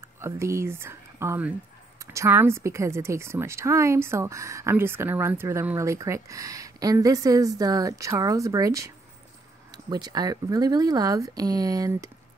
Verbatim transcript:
of these um, charms because it takes too much time. So I'm just going to run through them really quick. And this is the Charles Bridge, which I really, really love. And